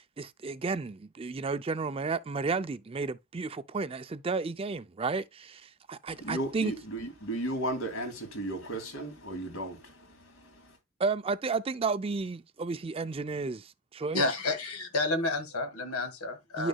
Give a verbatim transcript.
It's again, you know, General Maria- Marialdi made a beautiful point that it's a dirty game, right? I, I, I You, you, think, do you do you want the answer to your question or you don't? um, I think, I think that would be obviously engineers' Yeah, choice. uh, yeah. Let me answer. Let me answer. Uh,